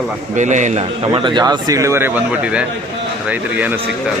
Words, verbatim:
ಬೆಲೆ ಇಲ್ಲ. ಟೊಮೆಟೊ ಜಾಸ್ತಿ ಇಳುವರಿ ಬಂದ್ಬಿಟ್ಟಿದೆ, ರೈತರಿಗೆ ಏನು ಸಿಗ್ತಾ ಇಲ್ಲ.